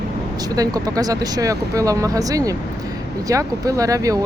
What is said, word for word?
Швиденько показати, що я купила в магазині. Я купила равіолі.